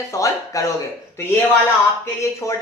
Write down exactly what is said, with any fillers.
Solve करोगे। तो ये वाला आपके लिए छोड़